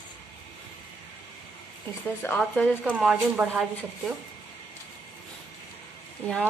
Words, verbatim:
इस तरह से आप चाहे इसका मार्जिन बढ़ा भी सकते हो। यहाँ